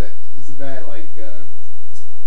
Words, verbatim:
It's about like uh,